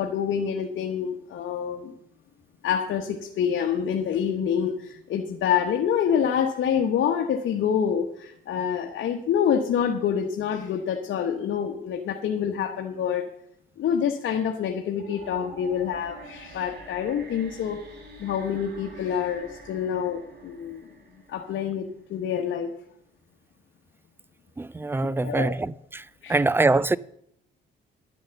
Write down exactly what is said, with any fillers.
doing anything um, after six p m in the evening, it's bad. Like, no, I will ask, like, what if we go? Uh, I no, it's not good. It's not good. That's all. No, like nothing will happen good. No, just kind of negativity talk they will have. But I don't think so. How many people are still now mm, applying it to their life? Yeah, definitely. And I also